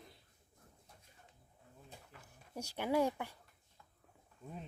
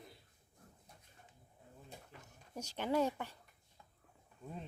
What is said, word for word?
Cái scanner pa.